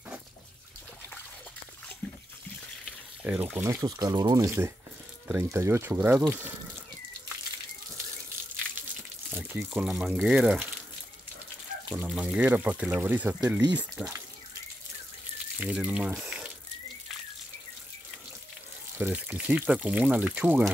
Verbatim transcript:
Pero con estos calorones de treinta y ocho grados, aquí con la manguera, con la manguera para que la brisa esté lista. Miren nomás, fresquecita como una lechuga.